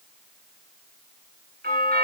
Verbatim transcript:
(no speech)